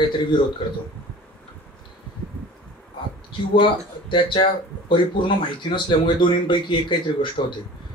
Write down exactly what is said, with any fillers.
काहीतरी विरोध करतो किंवा त्याच्या परिपूर्ण माहिती नसल्यामुळे दोन्हींपैकी एक काहीतरी गोष्ट होते.